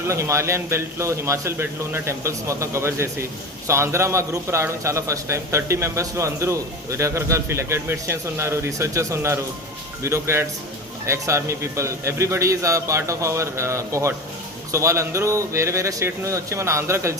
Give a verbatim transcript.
Himalayan బెల్ట్లో Himachal బెల్ట్లో ఉన్న temples మొత్తం cover చేసి సో ఆంధ్ర మా గ్రూప్ రావడం చాలా ఫస్ట్ టైం. థర్టీ మెంబర్స్లో అందరూ రకరకాల ఫీల్డ్ అకాడమిషియన్స్ ఉన్నారు, రీసెర్చర్స్ ఉన్నారు, bureaucrats, ex army people, everybody is a part of our cohort. So వాళ్ళందరూ వేరే వేరే స్టేట్ నుంచి వచ్చి మన ఆంధ్ర కల్చర్